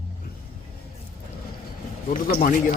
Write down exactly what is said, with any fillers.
ਦੁੱਧ ਤਾਂ ਬਣ ਹੀ ਗਿਆ।